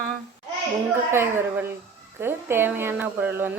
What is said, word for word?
முருங்கைக்காய் வறுவலுக்கு தேவையான பொருள் வந்து